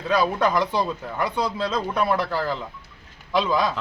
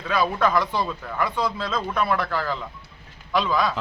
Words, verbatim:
ಇದ್ರೆ ಆ ಊಟ ಹಳಸೋಗುತ್ತೆ, ಹಳಸೋದ್ಮೇಲೆ ಊಟ ಮಾಡೋಕ್ಕಾಗಲ್ಲ ಅಲ್ವಾ.